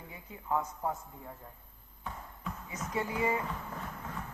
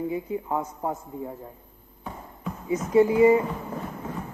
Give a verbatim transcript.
कि आसपास दिया जाए। इसके लिए